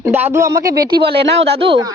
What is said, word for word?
দাদু আমাকে বেটি বলে, নাও দাদু।